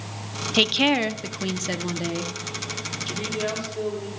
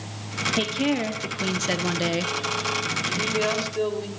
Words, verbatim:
"Take care," the Queen said one day.